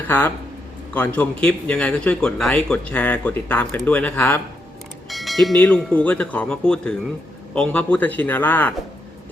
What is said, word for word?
ครับก่อนชมคลิปยังไงก็ช่วยกดไลค์กดแชร์กดติดตามกันด้วยนะครับคลิปนี้ลุงภูก็จะขอมาพูดถึงองค์พระพุทธชินราช